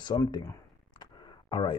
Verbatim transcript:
something. All right.